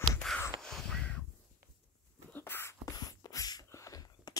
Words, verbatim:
(no speech)